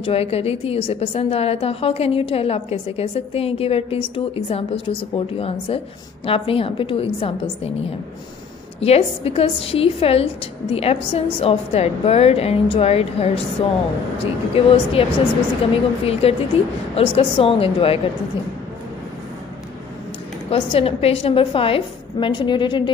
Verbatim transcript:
Enjoy कर रही थी, उसे पसंद आ रहा था। हाउ कैन यू टेल, आप कैसे कह सकते हैं। Give at least two examples to support your answer, आपने यहाँ पे टू एग्जाम्पल्स देनी है। Yes, because she felt the absence of that bird and enjoyed her song. जी, क्योंकि वो उसकी एब्सेंस में उसकी कमी को फील करती थी और उसका सॉन्ग एंजॉय करती थी। Question page number five, mention your written